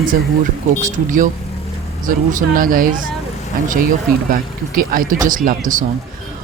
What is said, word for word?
ज़हूर Coke studio ज़रूर सुनना guys and share your feedback, क्योंकि आई तो जस्ट लव द सॉन्ग।